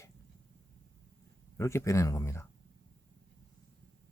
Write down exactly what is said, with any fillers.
이렇게 빼내는 겁니다.